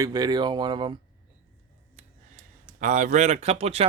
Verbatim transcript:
video on one of them. I've read a couple chapters.